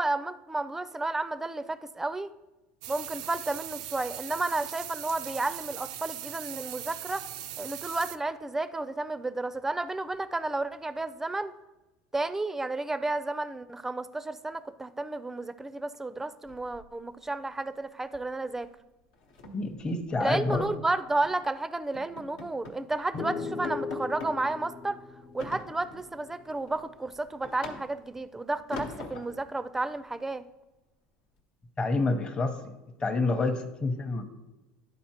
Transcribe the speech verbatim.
موضوع الثانويه العامه ده اللي فاكس قوي، ممكن فلتة منه شويه، انما انا شايفه ان هو بيعلم الاطفال الجديده من المذاكره، ان طول الوقت العيال تذاكر وتهتم بدراستها. انا بيني وبينك انا لو رجع بيا الزمن تاني، يعني رجع بيها زمن خمستاشر سنة، كنت ههتم بمذاكرتي بس ودراستي وما كنتش اعمل اي حاجه تانية في حياتي غير ان انا اذاكر. في استيعاب العلم نور برضه. هقول لك على حاجه، ان العلم نور. انت لحد دلوقتي شوف انا متخرجه ومعايا ماستر، ولحد دلوقتي لسه بذاكر وباخد كورسات وبتعلم حاجات جديده وضاغطه نفسي في المذاكره وبتعلم حاجات. التعليم ما بيخلصش، التعليم لغايه ستين سنه.